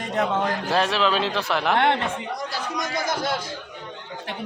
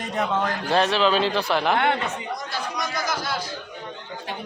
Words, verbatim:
যাই যাবে নিতে চায় না।